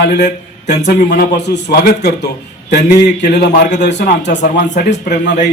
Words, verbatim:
आलेले आहेत त्यांचं मी मनापासून स्वागत करतो. त्यांनी केलेलं मार्गदर्शन आमच्या सर्वांसाठीच प्रेरणादायी